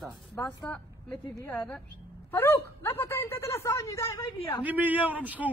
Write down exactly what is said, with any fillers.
Basta le tivù R. Farouk, la patente te la sogni, dai, vai via! Dimmi euro,